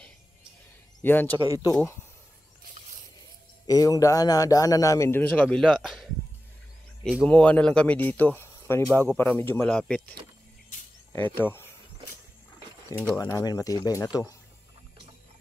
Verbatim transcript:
Yan, tsaka ito oh. Eh yung daanan, daanan namin dun sa kabila. Eh gumawa na lang kami dito. Panibago para medyo malapit. Eto. Yung gawa namin matibay na to.